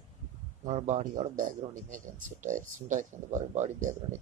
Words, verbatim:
আমার বাড়ি আর background image and সেটা সেন্টার এখানে বাড়ি ব্যাকগ্রাউন্ড